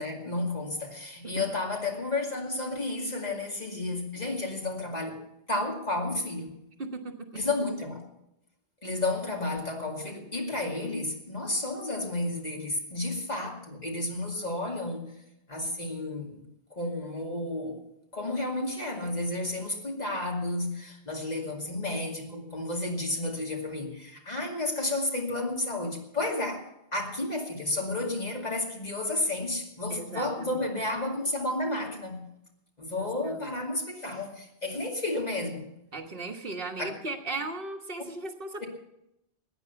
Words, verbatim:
né, não consta. E eu estava até conversando sobre isso, né, nesses dias. Gente, eles dão trabalho tal qual um filho. Eles dão muito trabalho. Eles dão um trabalho tal qual um filho. E para eles, nós somos as mães deles. De fato, eles nos olham assim como, como realmente é. Nós exercemos cuidados, nós levamos em médico. Como você disse no outro dia para mim. Ai, meus cachorros têm plano de saúde. Pois é. Aqui, minha filha, sobrou dinheiro, parece que Deus assente. Vou, vou, vou beber água com sabão da máquina. Vou Exato. parar no hospital. É que nem filho mesmo. É que nem filho, amiga, porque é um senso de responsabilidade.